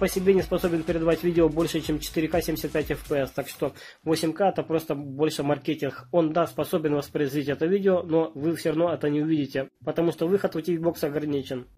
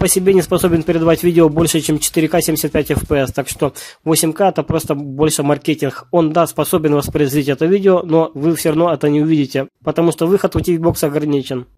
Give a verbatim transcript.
по себе не способен передавать видео больше, чем четыре ка семьдесят пять эф пи эс. Так что восемь ка это просто больше маркетинг. Он, да, способен воспроизвести это видео, но вы все равно это не увидите, потому что выход у ти ви бокс ограничен.